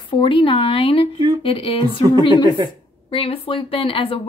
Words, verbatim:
forty-nine. It is Remus, Remus Lupin as a